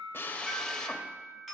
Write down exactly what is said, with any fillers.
(no speech)